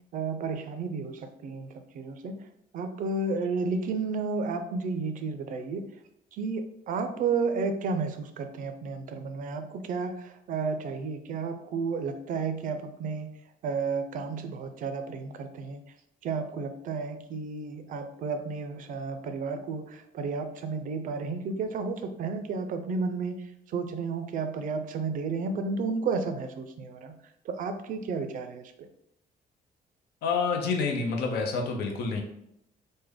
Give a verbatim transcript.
अ, परेशानी भी हो सकती है इन सब चीज़ों से। आप अ, लेकिन आप मुझे ये चीज़ बताइए कि आप अ, क्या महसूस करते हैं अपने अंतर्मन में? आपको क्या अ, चाहिए? क्या आपको लगता है कि आप अपने अ, काम से बहुत ज़्यादा प्रेम करते हैं? क्या आपको लगता है कि आप अपने स परिवार को पर्याप्त समय दे पा रहे हैं? क्योंकि ऐसा हो सकता है ना कि आप अपने मन में सोच रहे हों कि आप पर्याप्त समय दे रहे हैं, परंतु उनको ऐसा महसूस नहीं हो रहा। तो आपके क्या विचार हैं इस पे? अ, जी नहीं, नहीं मतलब ऐसा तो बिल्कुल नहीं